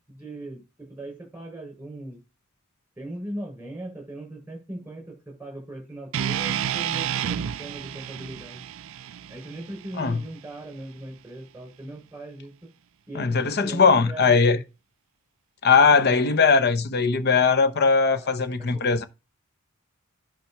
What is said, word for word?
De, tipo, daí você paga uns. Tem uns de noventa, tem uns de cento e cinquenta que você paga por assinatura e tem um sistema de contabilidade. Aí você nem precisa Ah, de um cara mesmo de uma empresa e tal, você mesmo faz isso e ah, ele, e interessante. ele Bom, libera isso. aí. Ah, daí libera. Isso daí libera para fazer a microempresa.